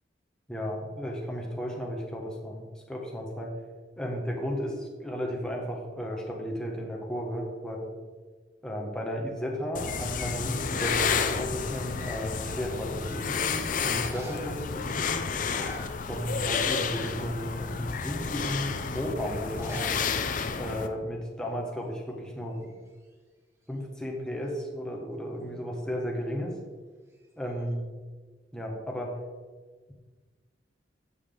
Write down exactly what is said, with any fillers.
Ja, äh, ich kann mich täuschen, aber ich glaube, es waren es glaube, es waren zwei. Ähm, der Grund ist relativ einfach, äh, Stabilität in der Kurve, weil, ähm, bei 'ner Isetta, also meiner liebsten Band, das ist 'nen, äh, Pferd, was das ist. Und ich weiß nicht, was das spezifisch ist. Ich glaube, das heißt irgendwie so 'n riesigen Mofa-Motor, äh, mit damals, glaube ich, wirklich nur fünfzehn P S oder oder irgendwie so was sehr, sehr Geringes. Ähm, ja, aber